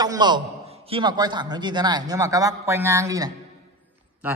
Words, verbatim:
trong màu. Khi mà quay thẳng nó như thế này, nhưng mà các bác quay ngang đi này. Đây.